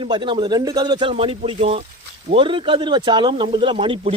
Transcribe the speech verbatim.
பார்த்தீங்கன்னா நம்ம ரெண்டு கதிர் வச்சாலும் மணி பிடிக்கும், ஒரு கதிர் வச்சாலும் நம்ம இதில் மணி பிடிக்கும்.